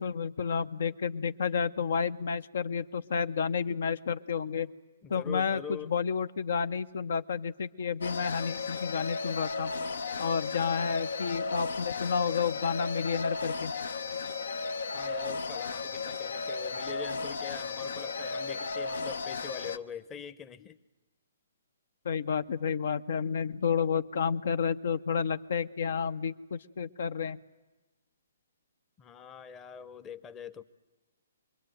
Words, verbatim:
बिल्कुल बिल्कुल, आप देख देखा जाए तो वाइब मैच कर रही है तो शायद गाने भी मैच करते होंगे। तो जरूर मैं कुछ जरूर। बॉलीवुड के गाने ही सुन रहा था, जैसे कि अभी मैं हनी सिंह के गाने सुन रहा था। और जहाँ है कि आपने सुना होगा वो गाना मिलियनर करके। हाँ यार, उसका गाना तो कितना फेमस है, वो मिलियन सुन के हमारे को लगता है हम भी कितने मतलब पैसे वाले हो गए, सही है कि नहीं? सही बात है, सही बात है। हमने थोड़ा बहुत काम कर रहे हैं तो थोड़ा लगता है कि हाँ हम भी कुछ कर रहे हैं। हाँ यार, वो देखा जाए तो